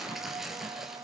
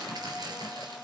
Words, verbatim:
(no speech)